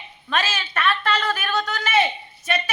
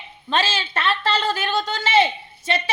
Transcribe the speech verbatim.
మరి ట్రాక్టర్లు తిరుగుతున్నాయి, చెత్త